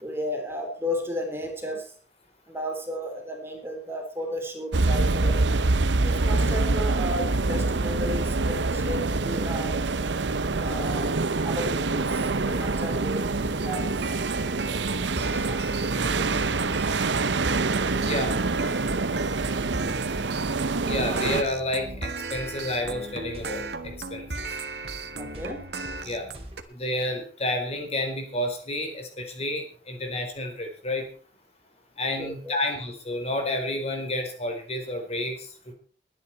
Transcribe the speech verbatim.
to a, uh, close to the natures, and also the maintain the photo shoots also. This must have uh, just memories uh, shared with the uh, uh, other peoples. Much of the time. Yeah, yeah, there are like expenses I was telling about expenses. Okay. Yeah, the traveling can be costly, especially international trips, right? And Okay. time also. Not everyone gets holidays or breaks to